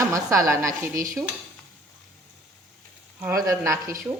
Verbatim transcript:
મસાલા નાખી દઈશું. હળદર નાખીશું,